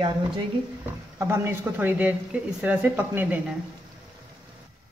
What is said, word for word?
तैयार हो जाएगी। अब हमने इसको थोड़ी देर के इस तरह से पकने देना है।